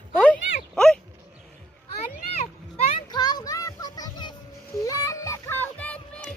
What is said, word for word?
Ay. Anne. Ay. Anne ben kavgaya patateslerle kavga etmeye